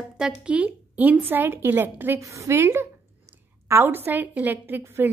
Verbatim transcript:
तक कि inside electric field, outside electric field